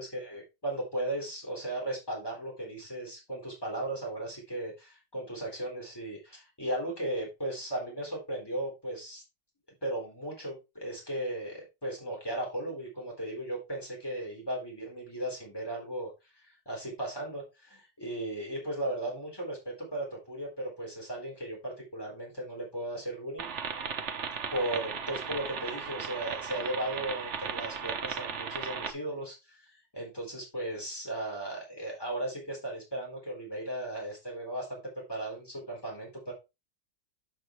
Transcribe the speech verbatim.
Es que cuando puedes, o sea, respaldar lo que dices con tus palabras, ahora sí que con tus acciones y, y algo que pues a mí me sorprendió, pues, pero mucho, es que pues noquear a Holloway, como te digo, yo pensé que iba a vivir mi vida sin ver algo así pasando. Y, y pues la verdad, mucho respeto para Topuria, pero pues es alguien que yo particularmente no le puedo hacer running por, pues por lo que te dije, o sea, se ha llevado entre las piernas a muchos de mis ídolos. Entonces, pues ah, eh, ahora sí que estaré esperando que Oliveira esté bastante preparado en su campamento para